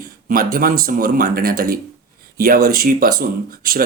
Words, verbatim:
माध्यमांसमोर मांडण्यात आली. या वर्षीपासून श्रद्धा